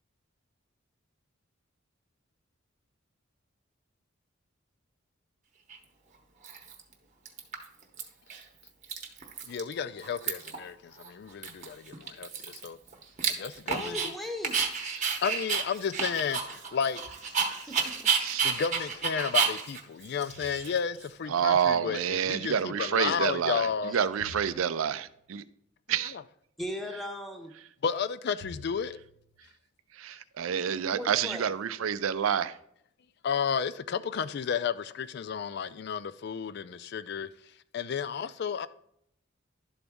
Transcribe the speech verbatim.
Yeah, we got to get healthy as Americans. I mean, we really do got to get more healthier. So that's a good thing. I mean, I'm just saying, like, the government caring about their people. You know what I'm saying? Yeah, it's a free country. Oh, but man, you, you got to rephrase that lie. You got to rephrase that lie. You... Get um. But other countries do it. I, I, I said you got to rephrase that lie. Uh, it's a couple countries that have restrictions on, like, you know, the food and the sugar. And then also... I,